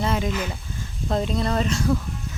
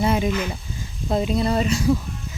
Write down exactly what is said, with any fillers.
ആരുമില്ലല്ലോ. അപ്പോൾ അവരിങ്ങനെ ഓരോ